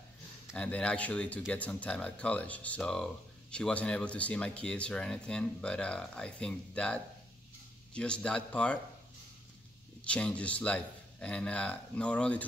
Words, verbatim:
and then actually to get some time at college. So she wasn't able to see my kids or anything, but uh, I think that just that part changes life, and uh, not only to